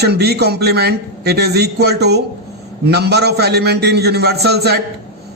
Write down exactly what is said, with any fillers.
B complement, it is equal to number of element in universal set